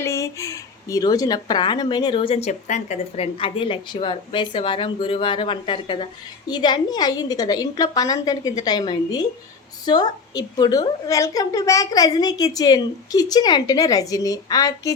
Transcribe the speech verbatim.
ఈ రోజు నా ప్రాణమైన రోజు అని చెప్తాను కదా ఫ్రెండ్, అదే లక్షవారం, బేసవారం, గురువారం అంటారు కదా. ఇది అన్నీ అయ్యింది కదా, ఇంట్లో పనంతానికి ఇంత టైం అయింది. సో ఇప్పుడు welcome to back Rajani kitchen. Kitchen అంటేనే రజనీ, ఆ